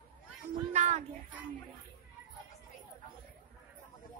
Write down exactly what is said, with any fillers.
मुन्ना आ गया था।